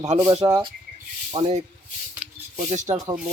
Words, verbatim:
ভালোবাসা অনেক প্রচেষ্টার